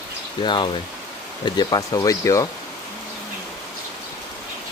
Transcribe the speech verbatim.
જો હવે હજી પાછો વધ્યો.